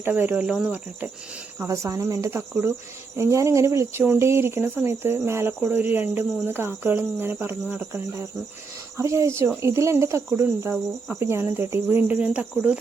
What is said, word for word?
വരുമല്ലോ എന്ന് പറഞ്ഞിട്ട്. അവസാനം എൻ്റെ തക്കുടു ഞാനിങ്ങനെ വിളിച്ചുകൊണ്ടേയിരിക്കുന്ന സമയത്ത് മേലക്കൂടെ ഒരു രണ്ട് മൂന്ന് കാക്കകൾ ഇങ്ങനെ പറന്ന് നടക്കുന്നുണ്ടായിരുന്നു. അപ്പോൾ ഞാൻ ചോദിച്ചു ഇതിലെൻ്റെ തക്കുടു ഉണ്ടാവുമോ? അപ്പോൾ ഞാൻ എന്താ വീണ്ടും ഞാൻ തക്കുടു